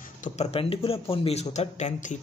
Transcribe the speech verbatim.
तो perpendicular upon base होता है टेन थीटा।